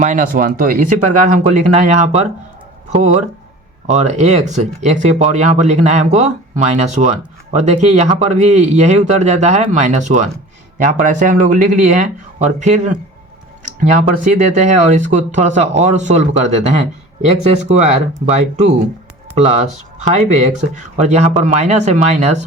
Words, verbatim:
Minus one. तो इसी प्रकार हमको लिखना है यहाँ पर फोर और एक्स एक्स के पावर यहाँ पर लिखना है हमको माइनस वन। और देखिए यहाँ पर भी यही उत्तर जाता है माइनस वन। यहाँ पर ऐसे हम लोग लिख लिए हैं और फिर यहाँ पर सी देते हैं और इसको थोड़ा सा और सोल्व कर देते हैं। X square by two plus five x और यहाँ पर माइनस है माइनस